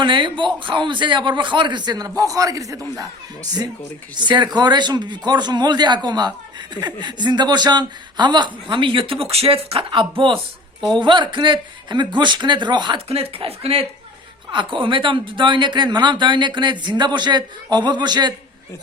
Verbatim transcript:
খাওয়া পড়বো খাওয়ার খ্রিস্টান না বো খাওয়ার খ্রিস্টান তোমরা ser کارشون کارشون مولدی اکوما زنده باشن هم وقت همین یوتیوب کشید فقط عباس باور کنید همین گوش کنید راحت کنید کیف کنید امیدم داینه کنید منم داینه کنید زنده باشید آباد باشید